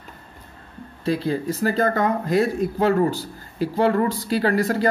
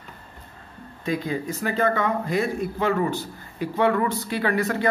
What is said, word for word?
देखिए इसने क्या कहा, has equal roots. Equal roots की कंडीशन क्या